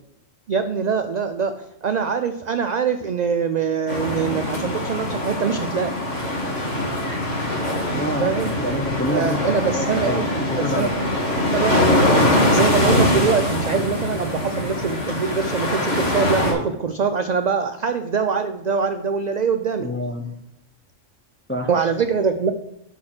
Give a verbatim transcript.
يا ابني لا لا لا، انا عارف انا عارف ان م- ان انك عشان تفصل نفسك في حته مش هتلاقي. لا فاهم. يعني احنا كلنا آه، انا بس انا ايه بس انا انا زي ما بقول لك دلوقتي مش عايز مثلا ابقى حاطط نفسي بالتدريب بس وما اخدش كورسات، لا انا باخد كورسات عشان ابقى عارف ده وعارف ده وعارف ده واللي الاقيه قدامي. اه صح. وعلى فكره ده